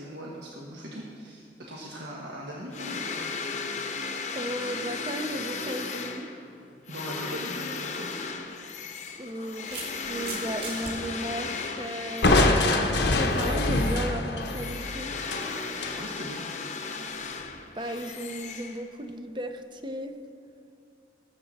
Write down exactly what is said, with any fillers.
Ouais, parce que vous faites tout. T'enregistrer un, un album euh, Bretagne et États-Unis. Dans la Bretagne euh, parce qu'il y a énormément de parents qui aiment bien leur mentalité. Bah, ils ont, ils ont beaucoup de liberté.